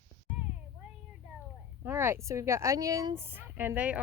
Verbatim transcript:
Hey, what are you doing? All right, so we've got onions, and they